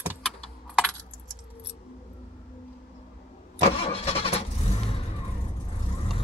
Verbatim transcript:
(no speech)